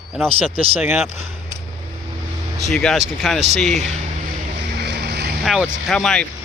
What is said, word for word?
and I'll set this thing up so you guys can kind of see how it's how my